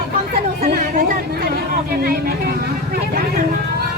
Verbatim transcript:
ความสนุกสนานจะจะดึงออกยังไงไหมไม่ให้มัน